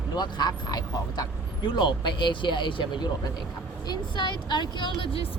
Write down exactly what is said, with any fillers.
หรือว่าค้าขายของจากยุโรปไปเอเชียเอเชียไปยุโรปนั่นเองครับ Inside archaeologists